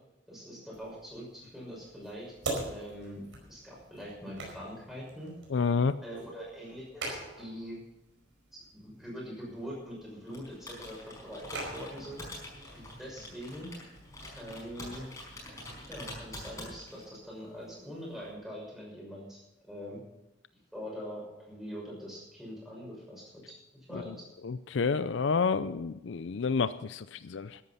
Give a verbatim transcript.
Das ist darauf zurückzuführen, dass vielleicht, ähm, es gab vielleicht mal Krankheiten Mhm. äh, oder Ähnliches, die über die Geburt mit dem Blut et cetera verbreitet worden sind. Und deswegen ähm, ja, kann es sein, dass, dass das dann als unrein galt, wenn jemand ähm, die Frau da irgendwie oder das Kind angefasst hat. Ich weiß es nicht. Okay, ja, ne, macht nicht so viel Sinn.